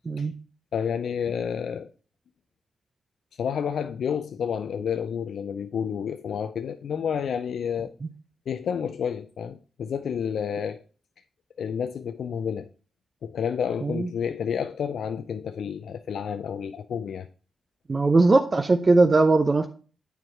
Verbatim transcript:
إمم. فيعني آآ بصراحة الواحد بيوصي طبعًا أولياء الأمور لمّا بييجوا له ويقفوا معاه وكده، إن هم يعني يهتموا شوية فاهم، بالذات ال الناس اللي بتكون مهملة، والكلام ده ممكن إمم. تلاقي تلاقيه أكتر عندك أنت في ال في العام أو الحكومي يعني. ما هو بالضبط عشان كده ده برضه نف